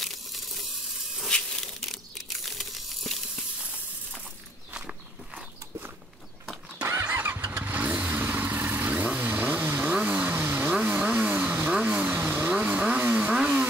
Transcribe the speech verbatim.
(no speech)